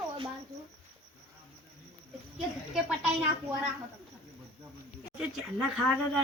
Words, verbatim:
કે પટાઈ નાખું. ચાલના ખાવા